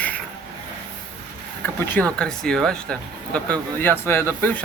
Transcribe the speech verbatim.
Капучино красиве, бачите? Допив, я своє допив.